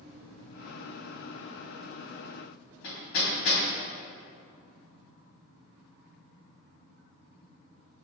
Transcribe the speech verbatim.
(no speech)